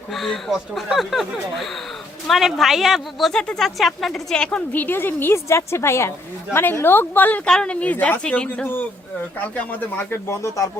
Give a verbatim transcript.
খুবই কষ্ট করে ভিডিও দিতে হয়। মানে ভাইয়া বোঝাতে চাচ্ছে আপনাদের যে এখন ভিডিও যে মিস যাচ্ছে ভাইয়া, মানে লোক বলার কারণে মিস যাচ্ছে। কিন্তু কালকে আমাদের মার্কেট বন্ধ, তারপর